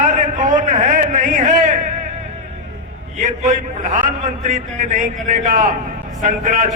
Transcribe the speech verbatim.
कौन है नहीं है ये कोई प्रधानमंत्री तय नहीं करेगा। शंकराचार्य